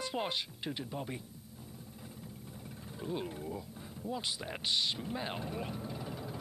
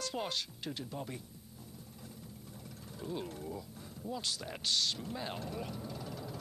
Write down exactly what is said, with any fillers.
Swash, tooted Bobby. Ooh, what's that smell?